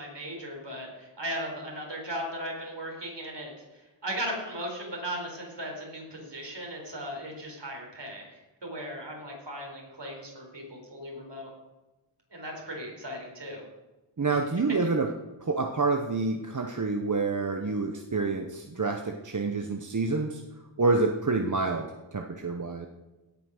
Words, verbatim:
my major, but I have a, another job that I've been working in. It I got a promotion, but not in the sense that it's a new position. It's uh it's just higher pay to where I'm like filing claims for people fully remote, and that's pretty exciting too. Now, do you live in a po a part of the country where you experience drastic changes in seasons, or is it pretty mild temperature-wise?